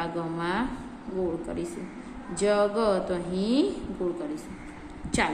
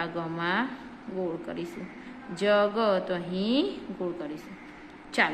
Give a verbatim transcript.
ભાગમાં ગોળ કરીશું. જગ તો અહીં ગોળ કરીશું. ચાલો.